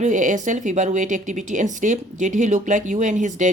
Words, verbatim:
W A S L, fever, weight, activity and sleep. Did he look like you and his dad?